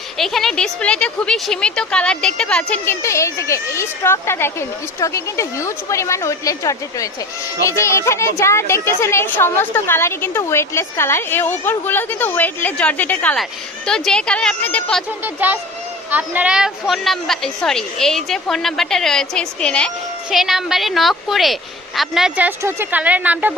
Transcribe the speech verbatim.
এখানে ডিসপ্লেতে খুবই সীমিত কালার দেখতে পাচ্ছেন, কিন্তু এই যে এই স্টকটা দেখেন, স্টকে কিন্তু হিউজ পরিমাণ ওয়েটলেস জর্জেট রয়েছে। এই যে এখানে যা দেখতেছেন এই সমস্ত কালারই কিন্তু ওয়েটলেস কালার, এই উপরগুলো কিন্তু ওয়েটলেস জর্জেটের কালার। তো যে কালার আপনাদের পছন্দ জাস্ট আপনারা ফোন নাম্বার সরি এই যে ফোন নাম্বারটা রয়েছে স্ক্রিনে, সেই নাম্বারে নক করে আপনারা জাস্ট হচ্ছে কালারের নামটা